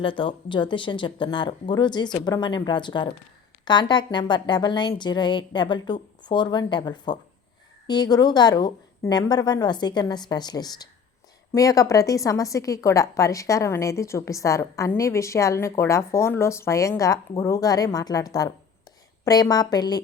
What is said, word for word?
లతో జ్యోతిష్యం చెప్తున్నారు గురూజీ సుబ్రహ్మణ్యం రాజు గారు. Contact number double nine zero eight double two four one double four. ఈ గురువు గారు నెంబర్ వన్ వశీకరణ స్పెషలిస్ట్. మీ యొక్క ప్రతి సమస్యకి కూడా పరిష్కారం అనేది చూపిస్తారు. అన్ని విషయాలను కూడా ఫోన్లో స్వయంగా గురువుగారే మాట్లాడతారు. ప్రేమ, పెళ్ళి,